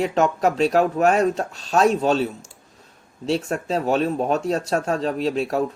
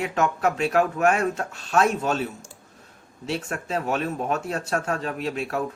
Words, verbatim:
ये टॉप का ब्रेकआउट हुआ है विथ हाई वॉल्यूम, देख सकते हैं वॉल्यूम बहुत ही अच्छा था जब ये ब्रेकआउट